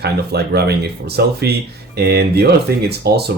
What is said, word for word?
kind of like grabbing it for selfie. And the other thing, it's also